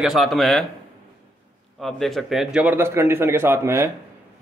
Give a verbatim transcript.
के साथ में है, आप देख सकते हैं जबरदस्त कंडीशन के साथ में है।